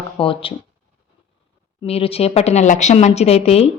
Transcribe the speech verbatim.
మీరు చేపట్టిన లక్ష్యం మంచిదైతే